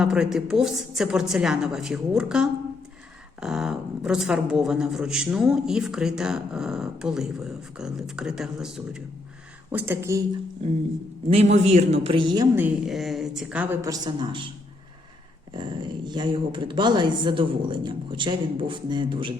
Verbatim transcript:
пройти повз. Це порцелянова фігурка, розфарбована вручну і вкрита поливою, вкрита глазур'ю. Ось такий неймовірно приємний, цікавий персонаж. Я його придбала із задоволенням, хоча він був не дуже